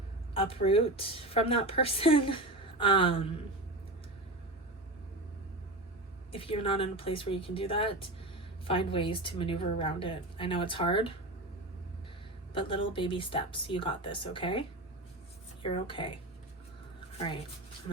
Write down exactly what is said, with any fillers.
uproot from that person. Um, if you're not in a place where you can do that, find ways to maneuver around it. I know it's hard, but little baby steps. You got this, okay? You're okay. All right.